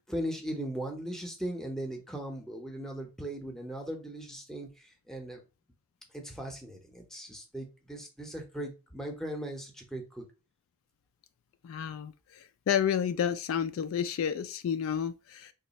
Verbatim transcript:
finish eating one delicious thing, and then they come with another plate with another delicious thing, and uh, it's fascinating. It's just they this this is a great. My grandma is such a great cook. Wow. That really does sound delicious, you know.